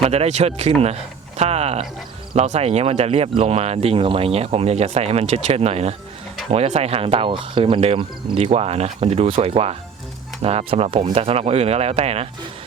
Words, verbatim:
มันจะได้เชิดขึ้นนะถ้าเราใส่อย่างเงี้ยมันจะเรียบลงมาดิ่งลงมาอย่างเงี้ยผมอยากจะใส่ให้มันเชิดเชิดหน่อยนะผมก็จะใส่หางเต่าคือเหมือนเดิมดีกว่านะมันจะดูสวยกว่านะครับสำหรับผมแต่สำหรับคนอื่นก็แล้วแต่นะ